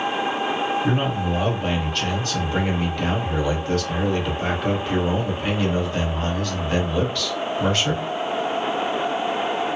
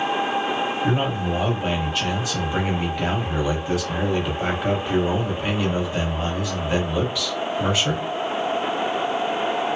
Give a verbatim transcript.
You're not in love by any chance and bringing me down here like this merely to back up your own opinion of them eyes and them lips, Mercer?